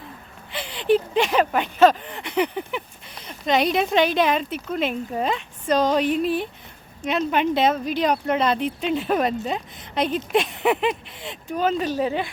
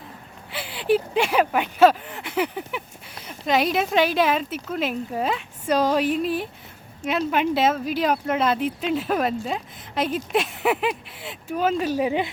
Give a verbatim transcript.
ಇದ್ದೆ but Friday Friday ಯಾರು ತಿಕ್ಕು ನಂಗೆ ಸೊ ಇನಿ ನಾನು ಬಂಡೆ ವಿಡಿಯೋ ಅಪ್ಲೋಡ್ ಆದಿತ್ತಂಡೆ ಬಂದೆ ಆಗಿತ್ತೆ ತಗೊಂದಿಲ್ಲರು